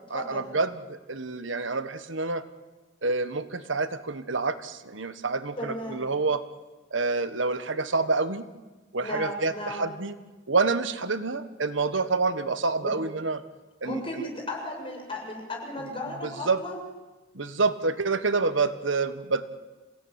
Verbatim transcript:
أ أنا بجد ال يعني أنا باحس إن أنا آآ ممكن ساعات أكون العكس، يعني ساعات ممكن أكون اللي تمام. هو آآ لو الحاجة صعبة أوي والحاجة يا فيها سلام! تحدّي وأنا مش حاببها، الموضوع طبعًا بيبقى صعب أوي إن أنا إن ممكن إن تتقفل من أ من قبل ما تجرّب بالضبط، أصلًا؟ بالضبط. كده، كده ب بت بت